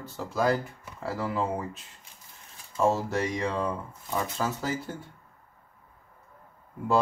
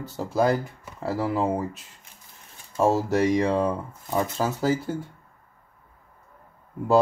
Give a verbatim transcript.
It's applied. I don't know which how they uh, are translated, but